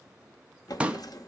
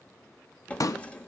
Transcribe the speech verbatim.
(no speech)